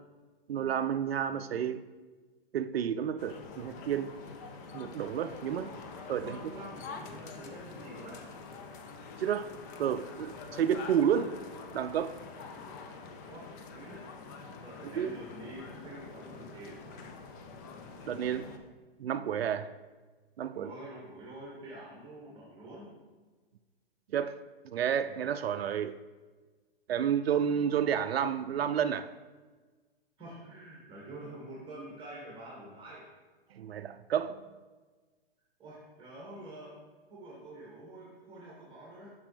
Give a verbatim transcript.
Nó làm mình nhà mà xây tiền tỷ lắm mà tự mình kiên một đồng đó nhưng mà ở đây chứ đó tờ xây biệt phủ luôn đẳng cấp đợt này năm cuối hè năm cuối tiếp nghe nghe nó sỏi nói em dồn dồn đề án làm làm lần à mày đẳng cấp ôi, nhớ vừa hôm vừa cậu hiểu khôi khôi đi học cấp báo nữa đấy.